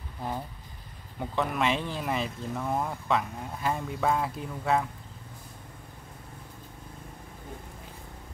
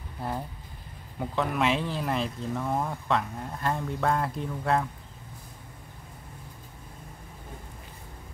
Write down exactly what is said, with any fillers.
Đấy. Một con máy như này thì nó khoảng hai mươi ba ki lô gam.